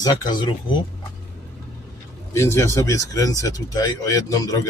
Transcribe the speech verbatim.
zakaz ruchu, więc ja sobie skręcę tutaj o jedną drogę